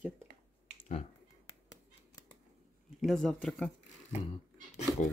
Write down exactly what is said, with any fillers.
А. Для завтрака. Угу.